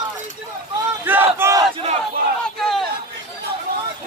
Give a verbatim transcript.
जिंदाबाद जिंदाबाद